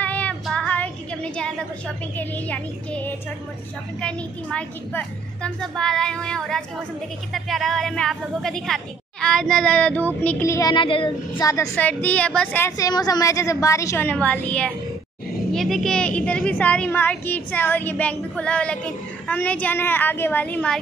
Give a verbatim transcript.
आए हैं बाहर क्योंकि हमने जाना था कुछ शॉपिंग के लिए, यानी कि छोटी मोटी शॉपिंग करनी थी मार्केट पर, तो हम सब बाहर आए हुए हैं। और आज का मौसम देखिए कितना प्यारा हो रहा है, मैं आप लोगों को दिखाती हूँ। आज ना ज़्यादा धूप निकली है ना ज़्यादा सर्दी है, बस ऐसे मौसम है जैसे बारिश होने वाली है। ये देखिए इधर भी सारी मार्केट्स हैं और ये बैंक भी खुला हुआ है, लेकिन हमने जाना है आगे वाली मार्केट।